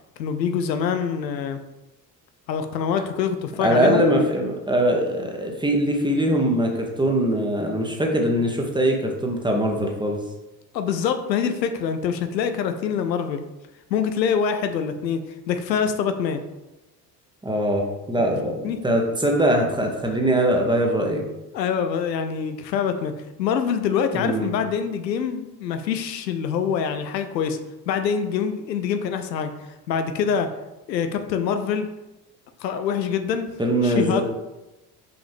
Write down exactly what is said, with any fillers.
كانوا بيجوا زمان آه، على القنوات وكده كنت بتفرج على الأقل عليهم. ما في آه، في اللي في ليهم كرتون، آه، أنا مش فاكر إني شفت أي كرتون بتاع مارفل خالص. اه بالظبط، ما هي دي الفكرة، انت مش هتلاقي كراتين لمارفل، ممكن تلاقي واحد ولا اتنين، ده كفاية يا اسطى باتمان. اه لا، انت تصدق هتخ- هتخليني أغير رأيي. ايوه ب- يعني كفايه باتمان. مارفل دلوقتي عارف ان بعد مم. اند جيم مفيش اللي هو يعني حاجه كويسه، بعد اند جيم اند جيم كان احسن حاجه، بعد كده آه، كابتن مارفل ق- وحش جدا. فيلم شي ز... هالك